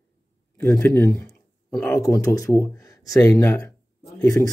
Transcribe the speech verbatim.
his opinion on an article on TalkSport saying that he thinks